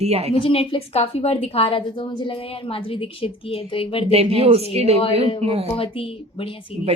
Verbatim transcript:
मुझे नेटफ्लिक्स काफी बार दिखा रहा था तो मुझे लगा यार माधुरी दीक्षित की है तो एक बार देखना चाहिए और वो बहुत ही बढ़िया सीरीज